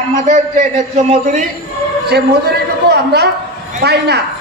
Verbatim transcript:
আমাদের যে ন্যায্য মজুরি সেই মজুরিটুকু আমরা পাই না।